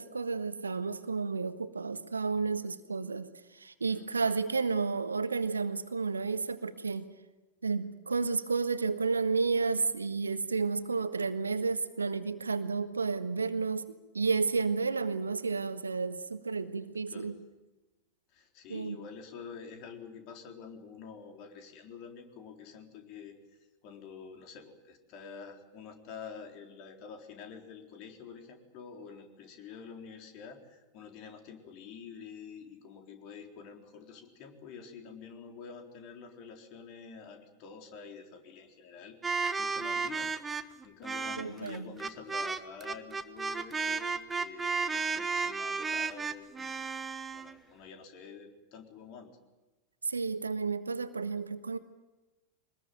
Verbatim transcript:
cosas, estábamos como muy ocupados cada uno en sus cosas y casi que no organizamos como una vista porque él con sus cosas, yo con las mías y estuvimos como tres meses planificando poder vernos y es siendo de la misma ciudad, o sea, es súper Claro. difícil. Sí, Sí. igual eso es algo que pasa cuando uno va creciendo también, como que siento que cuando, no sé, pues, está, uno está en las etapas finales del colegio, por ejemplo, o en el principio de la universidad, uno tiene más tiempo libre y como que puede disponer mejor de sus tiempos y así también uno puede mantener las relaciones amistosas y de familia en general mucho más dinámicas. En cambio, cuando uno ya Total. comienza a trabajar y todo eso, eh, las fiestas son más acotadas y bueno, uno ya no se ve tanto como antes. Sí, también me pasa, por ejemplo, con